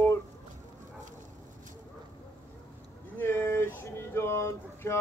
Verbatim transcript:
이에 신이던 국회